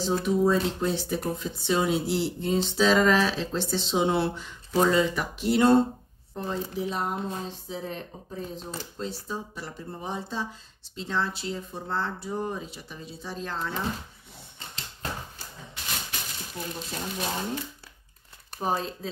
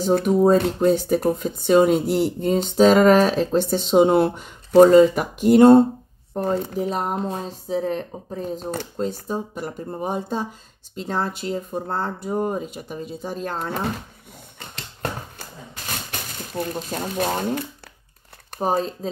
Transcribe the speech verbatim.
Ho preso due di queste confezioni di Münster e queste sono pollo tacchino. Poi dell'Amo Essere ho preso questo per la prima volta, spinaci e formaggio, ricetta vegetariana, suppongo siano buoni. Poi